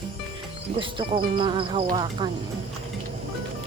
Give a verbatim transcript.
gusto kong mahawakan.